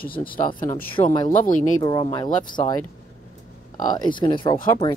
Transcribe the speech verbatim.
and stuff, and I'm sure my lovely neighbor on my left side uh, is going to throw her branches